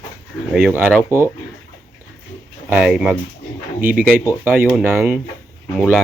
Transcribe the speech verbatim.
Ngayong araw po ay magbibigay po tayo ng mula